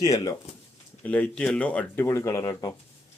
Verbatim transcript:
Light yellow light yellow അടിപൊളി colour കേട്ടോ.